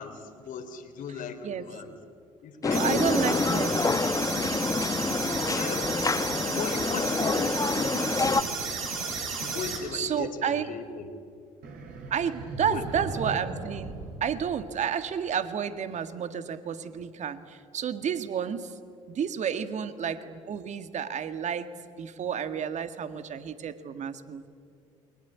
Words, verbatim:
but you don't like Yes, romance. It's but I don't like romance. but you want it every you want it every you get So to I experience them. I that's What? that's what I'm saying. I don't. I actually avoid them as much as I possibly can. So these ones, these were even like movies that I liked before I realized how much I hated romance movies.